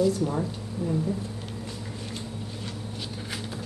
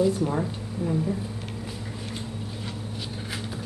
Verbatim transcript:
It's marked, remember?